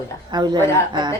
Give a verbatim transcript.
ആവില്ല